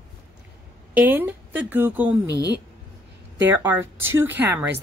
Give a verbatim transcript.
In the Google Meet, there are two cameras